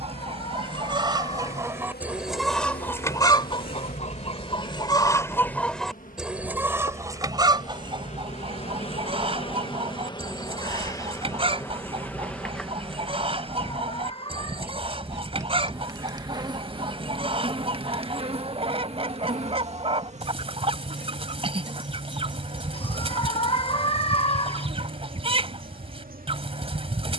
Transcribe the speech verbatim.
(no speech)